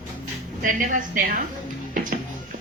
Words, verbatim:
धन्यवाद स्नेहा.